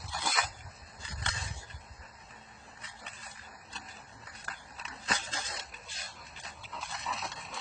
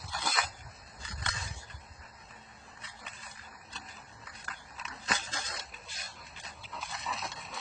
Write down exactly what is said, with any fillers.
(no speech)